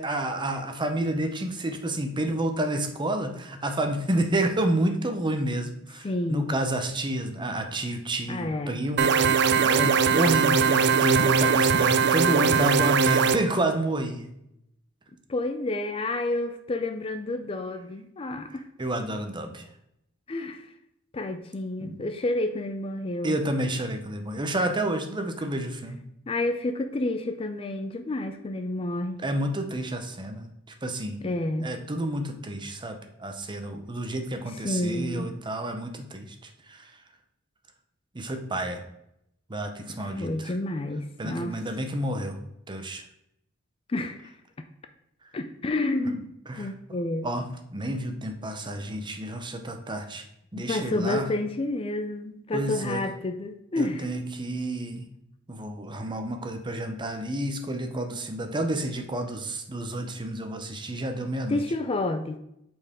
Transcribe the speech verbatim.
A, a, a família dele tinha que ser, tipo assim, pra ele voltar na escola, a família dele era muito ruim mesmo. Sim. No caso, as tias, a, a tio, tio, é. primo. Ele quase morria. Pois é, ah, eu tô lembrando do Dobby. Ah. Eu adoro o Dobby. Tadinho, eu chorei quando ele morreu. Eu também chorei quando ele morreu. Eu choro até hoje, toda vez que eu vejo o filme. Ah, eu fico triste também, demais, quando ele morre. É muito triste a cena. Tipo assim, é, é tudo muito triste, sabe? A cena, do jeito que aconteceu. Sim. E tal, é muito triste. E foi paia. Bellatrix maldita. Foi demais. Pena, ainda bem que morreu, Deus. É. Ó, nem viu o tempo passar, gente. Já já tá tarde. Deixa Passou eu lá. bastante mesmo. Passou pois rápido. É. Eu tenho que... Vou arrumar alguma coisa pra jantar ali e escolher qual dos filmes. Até eu decidir qual dos, dos oito filmes eu vou assistir, já deu meia-noite. Assiste o Hobbit.